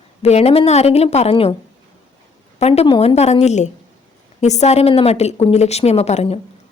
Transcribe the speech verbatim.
വേണമെന്ന് ആരെങ്കിലും പറഞ്ഞോ? പണ്ട് മോൻ പറഞ്ഞില്ലേ? നിസ്സാരമെന്ന മട്ടിൽ കുഞ്ഞുലക്ഷ്മി അമ്മ പറഞ്ഞു.